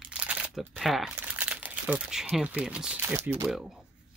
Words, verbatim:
the path of champions, if you will.